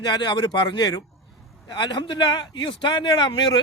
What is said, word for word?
ഞാൻ അവർ പറഞ്ഞു തരും. അൽഹംദുലില്ലാഹ് ഈ ഉസ്താദിനെയാണ് അമീർ.